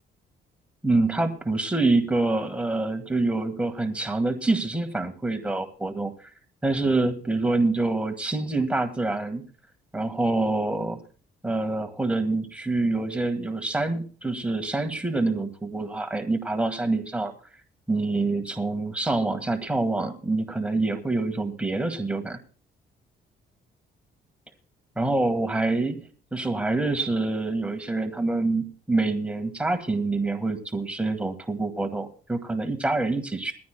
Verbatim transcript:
嗯，它不是一个呃，就有一个很强的即时性反馈的活动，但是比如说你就亲近大自然，然后呃，或者你去有一些有山，就是山区的那种徒步的话，哎，你爬到山顶上，你从上往下眺望，你可能也会有一种别的成就感。然后我还就是我还认识有一些人，他们每年家庭里面会组织那种徒步活动，就可能一家人一起去。